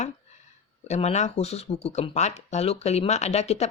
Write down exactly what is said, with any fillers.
yang mana khusus buku keempat. Lalu kelima ada kitab